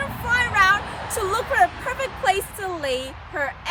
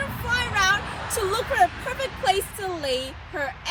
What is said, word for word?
fly around to look for a perfect place to lay her